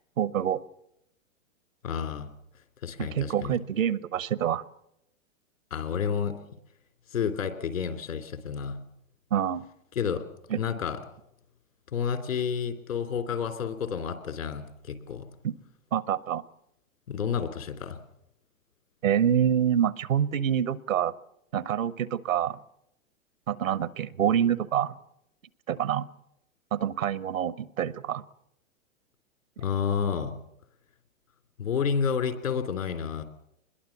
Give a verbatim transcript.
放課後。ああ、確かに結構帰っ確かに。てゲームとかしてたわ。あ、俺もすぐ帰ってゲームしたりしてたな。ああ。けど、え、なんか、友達と放課後遊ぶこともあったじゃん、結構。あったあった。どんなことしてた？ええまあ基本的にどっか、なカラオケとか、あとなんだっけ、ボーリングとか行ってたかな。あとも買い物行ったりとか。ああ、ボーリングは俺行ったことないな。